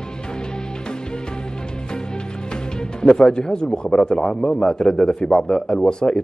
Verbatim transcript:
نفى جهاز المخابرات العامة ما تردد في بعض الوسائط